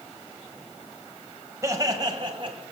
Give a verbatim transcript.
(no speech)